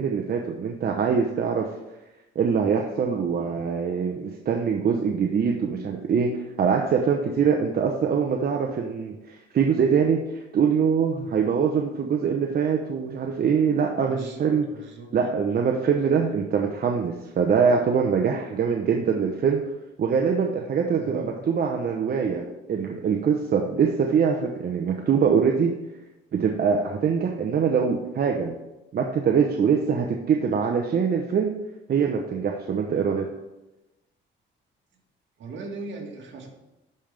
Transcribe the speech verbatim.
اللي فاتوا ان انت عايز تعرف ايه اللي هيحصل ومستني الجزء الجديد ومش عارف ايه، على عكس افلام كتيره انت اصلا اول ما تعرف ان في جزء تاني تقول يوه هيبوظوا في الجزء اللي فات ومش عارف ايه، لا مش حلو. بالظبط بالظبط. لا انما الفيلم ده انت متحمس، فده يعتبر نجاح جامد جدا للفيلم. وغالبا الحاجات اللي بتبقى مكتوبه عن الروايه ال- القصه لسه فيها في يعني مكتوبه اوريدي بتبقى هتنجح، انما لو حاجه ما اتكتبتش ولسه هتتكتب علشان الفيلم هي ما بتنجحش. ولا انت ايه رايك؟ والله ده يعني عشان